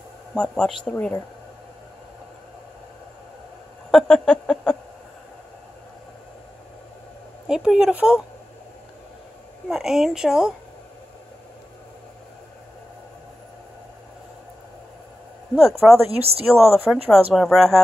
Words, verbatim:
What? Watch the reader. Hey, beautiful. My angel. Look, for all that you steal all the french fries whenever I have